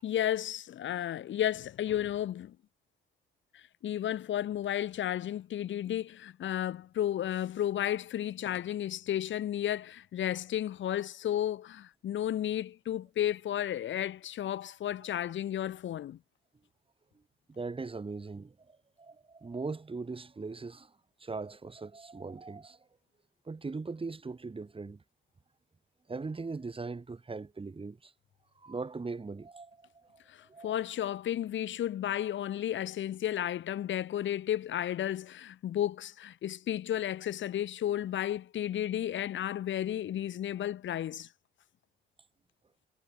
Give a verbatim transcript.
Yes, uh, yes, you know, even for mobile charging, T D D uh, pro, uh, provides free charging station near resting halls, so no need to pay for at shops for charging your phone. That is amazing. Most tourist places charge for such small things. But Tirupati is totally different. Everything is designed to help pilgrims, not to make money. For shopping, we should buy only essential items, decorative idols, books, spiritual accessories sold by T D D and are very reasonable price.